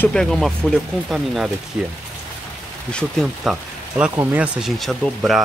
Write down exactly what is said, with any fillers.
Deixa eu pegar uma folha contaminada aqui, ó. Deixa eu tentar. Ela começa, gente, a dobrar.